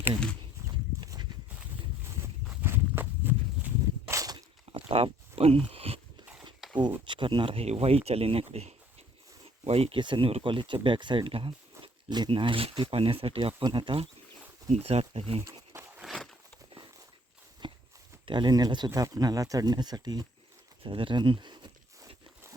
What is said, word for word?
आता आपण पोच करणार आहे वाईच्या लेण्याकडे. वाई केसरनीवर कॉलेजच्या बॅक साईडला लेणं आहे, ते पाहण्यासाठी आपण आता जात आहे. त्या लेण्याला सुद्धा आपणाला चढण्यासाठी साधारण